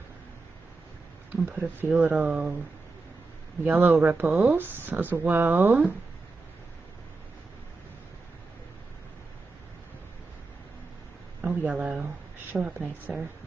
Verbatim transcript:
I'll put a few little yellow ripples as well. Oh, yellow, show up nicer.